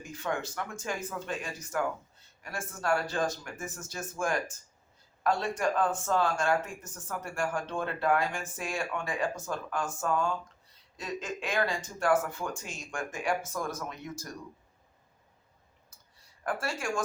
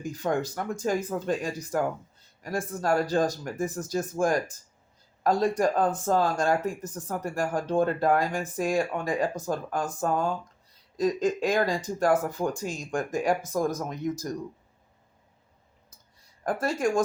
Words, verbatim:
be first. And I'm going to tell you something about Angie Stone. And this is not a judgment. This is just what I looked at Unsung, and I think this is something that her daughter Diamond said on that episode of Unsung. It, it aired in two thousand fourteen, but the episode is on YouTube. I think it was